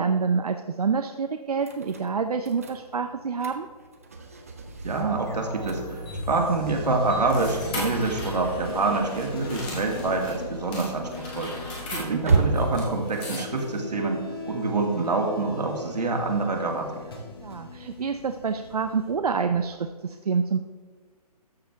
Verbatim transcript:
dann als besonders schwierig gelten, egal welche Muttersprache sie haben? Ja, auch das gibt es. Sprachen wie etwa Arabisch, Chinesisch oder auch Japanisch gelten wirklich weltweit als besonders anspruchsvoll. Das liegt natürlich auch an komplexen Schriftsystemen, ungewohnten Lauten oder auch sehr anderer Grammatik. Ja. Wie ist das bei Sprachen ohne eigenes Schriftsystem zum